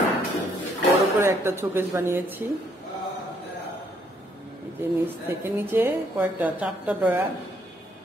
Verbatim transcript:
বড় করে একটা শোকেস বানিয়েছি। এই যে নিচ থেকে নিচে কয়েকটা চারটা ড্রয়ার